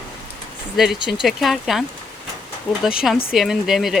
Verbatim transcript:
sizler için çekerken burada şemsiyemin demiri